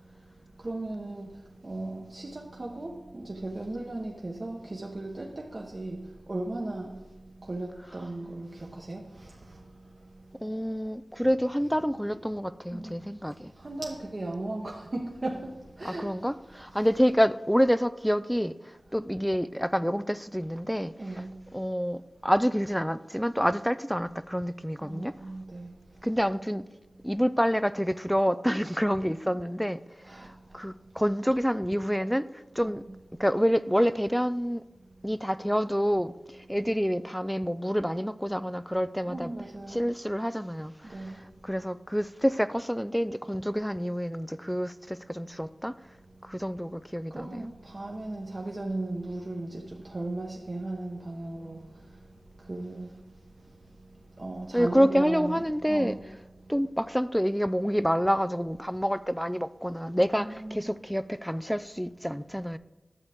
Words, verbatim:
그러면 어, 시작하고 이제 배변 훈련이 돼서 기저귀를 뗄 때까지 얼마나 걸렸던 걸 기억하세요? 어, 그래도 한 달은 걸렸던 것 같아요, 제 생각에. 한 달이 되게 양호한 거 아닌가요? 아, 그런가? 아, 근데 제가 오래돼서 기억이 또 이게 약간 왜곡될 수도 있는데, 음. 어, 아주 길진 않았지만 또 아주 짧지도 않았다 그런 느낌이거든요. 음, 네. 근데 아무튼 이불 빨래가 되게 두려웠다는 그런 게 있었는데, 그 건조기 산 이후에는 좀, 그러니까 원래, 원래 배변이 다 되어도 애들이 왜 밤에 뭐 물을 많이 맞고 자거나 그럴 때마다 어, 실수를 하잖아요. 네. 그래서 그 스트레스가 컸었는데 이제 건조기 산 이후에는 이제 그 스트레스가 좀 줄었다? 그 정도가 기억이 나네요. 밤에는 자기 전에는 물을 이제 좀 덜 마시게 하는 방향으로 그 어, 네, 그렇게 하려고 하는데 어. 또 막상 또 애기가 목이 말라가지고 뭐 밥 먹을 때 많이 먹거나 내가 계속 걔 옆에 감시할 수 있지 않잖아요.